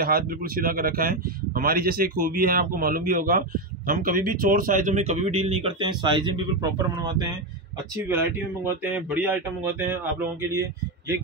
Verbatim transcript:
हाथ बिल्कुल सीधा कर रखा है। हमारी जैसे खूबी है, आपको मालूम भी होगा, हम कभी भी चोर साइजों में कभी भी डील नहीं करते हैं। साइजें बिल्कुल प्रॉपर बनवाते हैं, अच्छी वैरायटी में मंगवाते हैं, बढ़िया आइटम मंगवाते हैं आप लोगों के लिए। ये